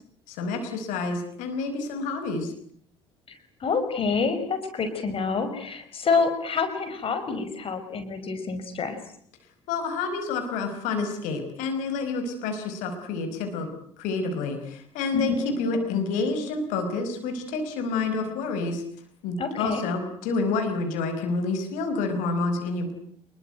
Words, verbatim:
some exercise, and maybe some hobbies. Okay, that's great to know. So, how can hobbies help in reducing stress? Well, hobbies offer a fun escape and they let you express yourself creativ- creatively. And they keep Hmm. you engaged and focused, which takes your mind off worries. Mm, Okay. Also, doing what you enjoy can release feel good hormones in your